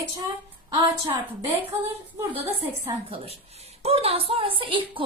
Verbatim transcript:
geçer. A çarpı B kalır. Burada da seksen kalır. Buradan sonrası ilk konu.